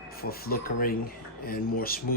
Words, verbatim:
for flickering and more smooth.